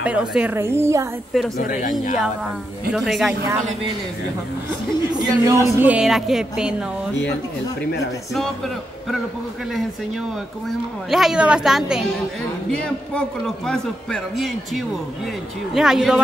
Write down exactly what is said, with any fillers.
Pero se reía, pero se reía, lo regañaba. Y viera qué penoso. Y el, el primera vez. No, pero, pero lo poco que les enseñó, ¿cómo se llamaba? Les ayudó bastante. El, el, el, bien poco los pasos, pero bien chivo, bien chivo. Les ayudó bastante.